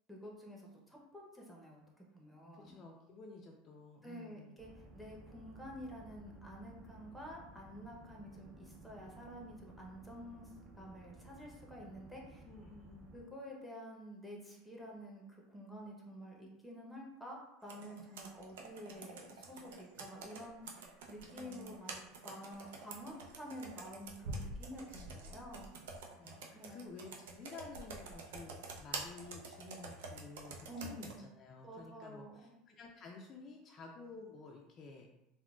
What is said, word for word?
그것 중에서도 첫 번째잖아요, 어떻게 보면. 그쵸. 기본이죠 또. 네. 음. 이게 내 공간이라는 아늑함과 안락함이 좀 있어야 사람이 좀 안정감을 찾을 수가 있는데 음. 그거에 대한 '내 집이라는 그 공간이 정말 있기는 할까? 나는 정말 어디에 소속일까?' 막 이런 느낌으로 막 막 방황하는 마음 그런 느낌이었던 거예요. 그 왜 집이라는 그 말이 주는 그 어. 특징이 있잖아요. 그러니까 뭐 맞아요. 그냥 단순히 자고 뭐 이렇게